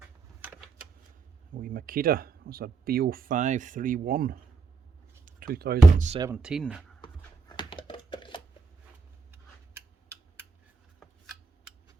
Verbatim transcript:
wee Makita. What's that? B O five thirty-one, two thousand seventeen.